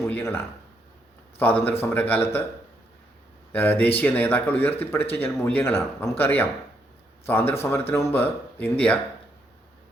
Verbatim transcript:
മൂല്യങ്ങളാണ്. സ്വാതന്ത്ര്യ സമരകാലത്ത് ദേശീയ നേതാക്കൾ ഉയർത്തിപ്പിടിച്ച ചില മൂല്യങ്ങളാണ്. നമുക്കറിയാം, സ്വാതന്ത്ര്യ സമരത്തിന് മുമ്പ് ഇന്ത്യ